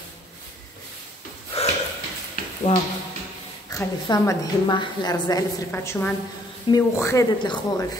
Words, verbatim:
וואו, חליפה מדהימה להרזיה לצריפת שומן, מיוחדת לחורף.